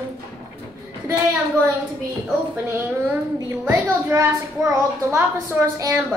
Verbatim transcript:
Today I'm going to be opening the LEGO Jurassic World Dilophosaurus Ambush.